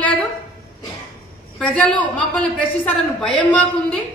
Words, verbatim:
లేదు, ప్రజలు మమ్మల్ని ప్రశ్నిస్తారని భయం మాకుంది.